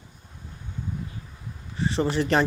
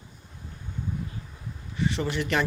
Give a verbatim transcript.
是不是这样？